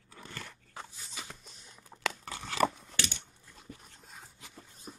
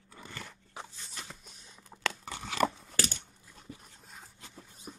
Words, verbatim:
(no speech)